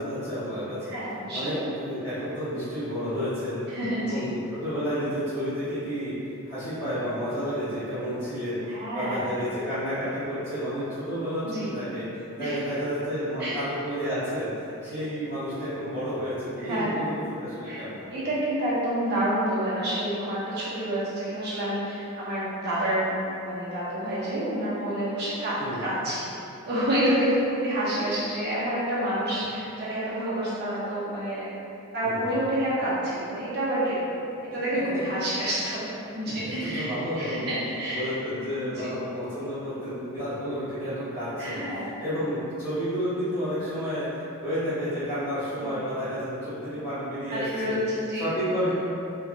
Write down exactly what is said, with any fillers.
আচ্ছা আপনার কাছে। হ্যাঁ, মানে অবশ্যই। এ এখন তো নিশ্চয়ই বড় হয়েছেন জি। এবং ছোটবেলায় নিজের ছবি দেখে কি হাসি পায় বা মজা লাগে যে কেমন ছিলেন বা হ্যাঁ, দেখা গেছে কান্নাকাটি করছেন অনেক ছোটবেলার জি। ছবি থাকে। দেখা দেখা যাচ্ছে মা কাঁধে বইয়ে আছেন, সেই মানুষটা এখন বড় হয়েছেন। এই হ্যাঁ, হ্যাঁ। অনুভূতিটা আসলে কেমন? এটা কিন্তু একদম দারুণ বললেন। আসলে এরকম আরেকটা ছবি রয়েছে যেখানে আসলে আমি আমার দাদার মানে দাদু ভাই যে উনার কোলে বসে কা হুম, কাঁদছি। তো এটা দেখে খুবই হাসি আসে যে এমন একটা মানুষ যাকে এত ভালোবাসতাম, এত মানে তার হুম। কোলে উঠে কেন কাঁদছি? মানে এটা আবার কিরকম? এটা দেখে খুবই হাসি আসতো। যে এটা তো ভালো বলেছেন যে জি, দাদা পছন্দ করতেন। তার কোলে উঠে কেন কাঁদছেন? হ্যাঁ, এবং ছবিতেও কিন্তু অনেক সময় হয়ে থাকে যে কান্নার সময় বা দেখা যাচ্ছে চোখ থেকে পানি বেরিয়ে পানি আসছে। বেরোচ্ছে জি। সঠিকভাবে